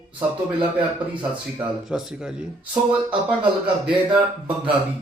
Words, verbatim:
ਸਭ ਤੋਂ ਪਹਿਲਾਂ ਪਿਆਰ ਭਰੀ ਸਤਿ ਸ਼੍ਰੀ ਅਕਾਲ। ਸਤਿ ਸ਼੍ਰੀ ਅਕਾਲ ਜੀ। ਸੋ ਆਪਾਂ ਗੱਲ ਕਰਦੇ ਆ ਇਹਨਾਂ ਮੰਗਾਂ ਦੀ।